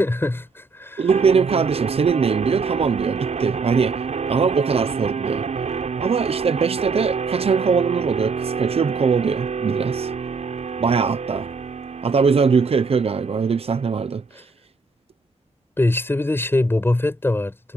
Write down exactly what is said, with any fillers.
Bulduk benim kardeşim, senin neyin diyor. Tamam diyor, bitti. Hani adam o kadar sorguluyor. Ama işte beşte de kaçan kovalanır oluyor. Kız kaçıyor, bu kovalıyor biraz. Bayağı hatta. Hatta bu yüzden duygu yapıyor galiba. Öyle bir sahne vardı. Beşte bir de şey Boba Fett de vardı.